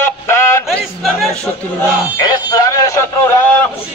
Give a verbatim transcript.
ইসলামের শত্রুরা ইসলামের শত্রুরা